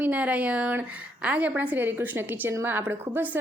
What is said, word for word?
નારાયણ। આજ આપણા શ્રી હરિકૃષ્ણ કિચનમાં આપણે ખૂબ જ